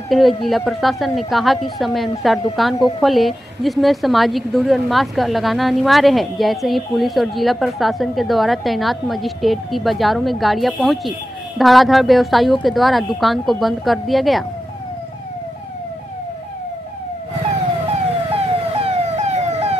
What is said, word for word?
करते हुए जिला प्रशासन ने कहा कि समय अनुसार दुकान को खोले, जिसमें सामाजिक दूरी और मास्क लगाना अनिवार्य है। जैसे ही पुलिस और जिला प्रशासन के द्वारा तैनात मजिस्ट्रेट की बाजारों में गाड़ियां पहुंची, धड़ाधड़ व्यवसायियों के द्वारा दुकान को बंद कर दिया गया।